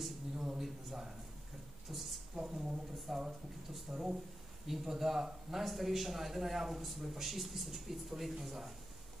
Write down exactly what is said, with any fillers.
deset milijonov let nazaj, ne? Ker to se sploh ne moramo predstavljati, koliko je to staro, in pa da najstarejša najdena jabolka so bile pa šest tisoč petsto let nazaj.